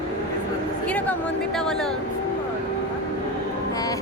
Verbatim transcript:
কিরকম মন্দিরটা বলো?